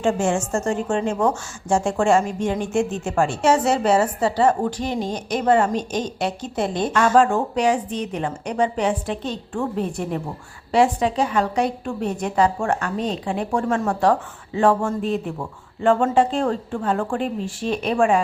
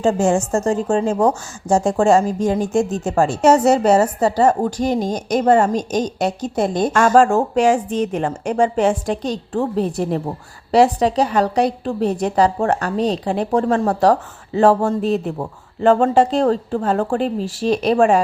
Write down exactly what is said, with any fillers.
একটা বেরেস্তা তৈরি করে নেব যাতে করে আমি বিরিয়ানিতে দিতে পারি। পেঁয়াজের বেরেস্তাটা উঠিয়ে নিয়ে এবার আমি এই একই তেলে আবারও পেঁয়াজ দিয়ে দিলাম। এবার পেঁয়াজটাকে একটু ভেজে নেব। পেঁয়াজটাকে হালকা একটু ভেজে তারপর আমি এখানে পরিমাণ মতো লবণ দিয়ে দেব। লবণটাকেও একটু ভালো করে মিশিয়ে এবার